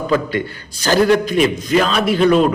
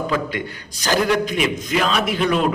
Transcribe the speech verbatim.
சரீரத்திலே வியாதிகளோடு